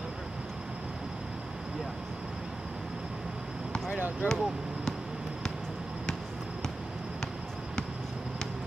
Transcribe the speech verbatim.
Yeah. All right, I'll dribble.